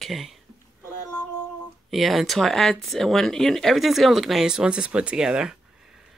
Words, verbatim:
Okay. Yeah, until I add, when you know, everything's gonna look nice once it's put together.